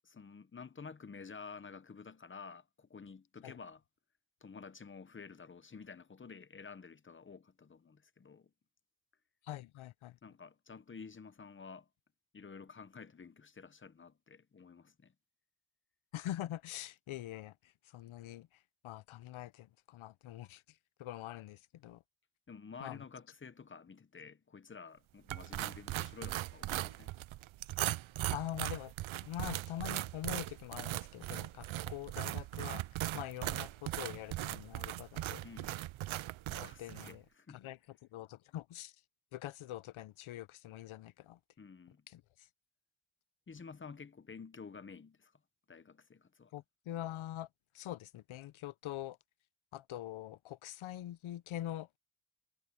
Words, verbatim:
その、なんとなくメジャーな学部だから、ここに行っとはい。けば友達も増えるだろうし、みたいなことで選んでる人が多かったと思うんですけど、はいはいはい。なんか、ちゃんと飯島さんはいろいろ考えて勉強してらっしゃるなって思いますね。いやいやいや、そんなに、まあ考えてるのかなって思うところもあるんですけど、でも、周りまあ、の学生とか見てて、こいつらもっと真面目に勉強しろよとか思いません？ああ、まあでも、まあたまに思う時もあるんですけど、学校、大学は、まあいろんなことをやるときにああいう形でうん。やってんで、課外活動とかも部活動とかに注力してもいいんじゃないかなって思っうん。てます。飯島さんは結構勉強がメインですか？大学生活は。僕は、そうですね、勉強と、あと、国際系の